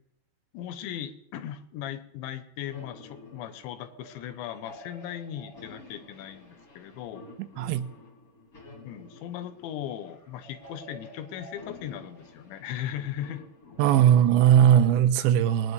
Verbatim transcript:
もし内定、まあしょまあ、承諾すれば、まあ、仙台に出なきゃいけないんですけれど、はい、うん、そうなると、まあ、引っ越してに拠点生活になるんですよね。ああ、それは